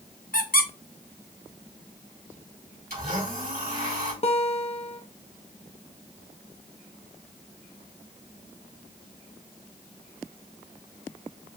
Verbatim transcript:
(no speech)